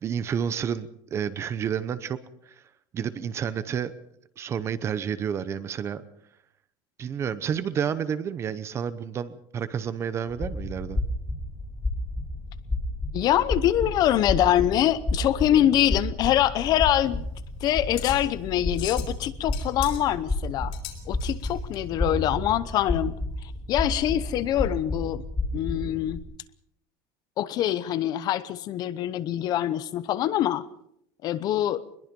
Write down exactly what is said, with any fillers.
bir influencer'ın e, düşüncelerinden çok gidip internete sormayı tercih ediyorlar. Yani mesela bilmiyorum. Sence bu devam edebilir mi? Yani insanlar bundan para kazanmaya devam eder mi ileride? Yani bilmiyorum eder mi? Çok emin değilim. Her, herhalde eder gibime geliyor. Bu TikTok falan var mesela. O TikTok nedir öyle? Aman Tanrım. Ya şeyi seviyorum bu. hmm, Okey hani herkesin birbirine bilgi vermesini falan ama e, bu